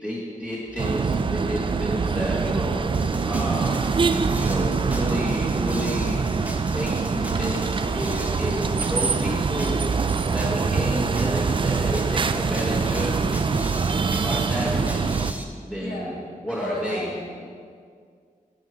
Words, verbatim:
they did this, they did things that, you know, uh, you know, really, really make you think if those people that became killers, that they take advantage of uh, our savages, then Yeah. what are they?